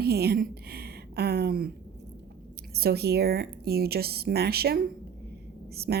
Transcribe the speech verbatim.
hand. Um, so here you just smash them, smash